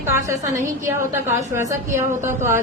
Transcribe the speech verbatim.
काश ऐसा नहीं किया होता, काश वैसा किया होता तो आज